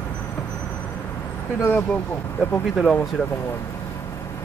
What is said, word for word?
Pero de a poco, de a poquito lo vamos a ir acomodando.